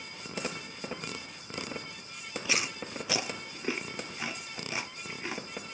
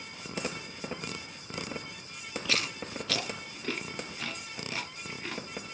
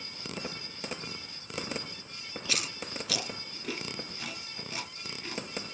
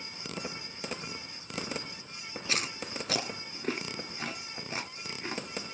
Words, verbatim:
(no speech)